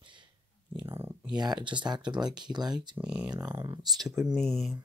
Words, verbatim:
You know, he just acted like he liked me, you know, stupid me.